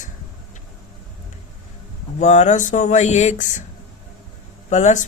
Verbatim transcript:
बारह सौ by x plus